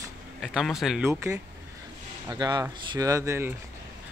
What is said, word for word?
Estamos en Luque, acá ciudad del